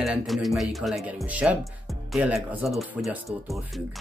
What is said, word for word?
jelenteni, hogy melyik a legerősebb, tényleg az adott fogyasztótól függ.